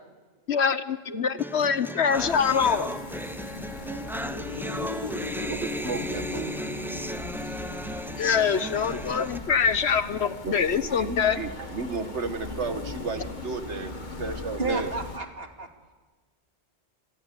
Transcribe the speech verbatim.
Yeah, definitely crash out on. Yeah, sure. Go ahead and crash out a little bit. It's okay. We gonna put him in the car with you while you do it there. Crash out there.